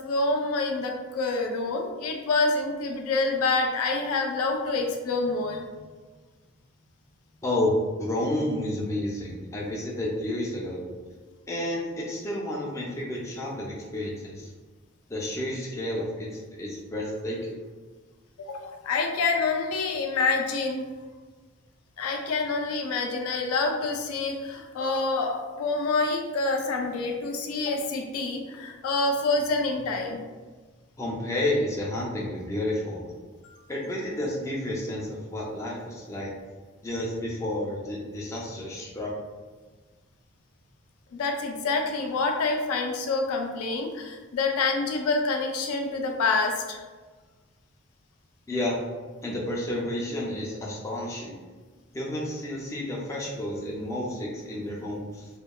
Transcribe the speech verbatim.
from in the uh, room. It was incredible, but I have loved to explore more. Oh, Rome is amazing. I visited years ago, and it's still one of my favorite travel experiences. The sheer scale of it is breathtaking. I can only imagine. I can only imagine. I love to see uh, Pomoik uh, someday to see a city uh, frozen in time. Pompeii is a hauntingly beautiful. It really does give you a sense of what life was like just before the disaster struck. That's exactly what I find so compelling, the tangible connection to the past. Yeah, and the preservation is astonishing. You can still see the frescoes and mosaics in their homes.